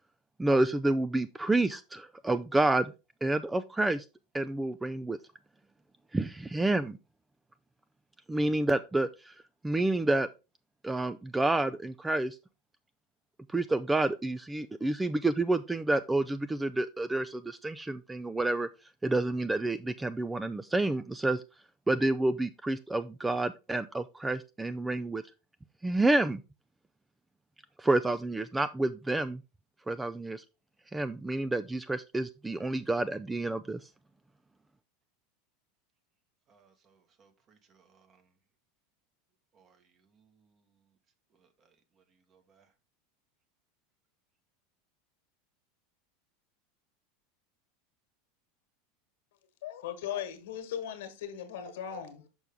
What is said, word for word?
No, it says they will be priests of God and of Christ and will reign with him. Meaning that the meaning that um, God and Christ, the priest of God, you see, you see, because people think that, oh, just because there, there's a distinction thing or whatever, it doesn't mean that they, they can't be one and the same. It says, but they will be priests of God and of Christ and reign with him for a thousand years. Not with them for a thousand years. Him, meaning that Jesus Christ is the only God at the end of this. Uh, so, so preacher, um, or you, what, like, what do you go by? So Joy, who is the one that's sitting upon the throne?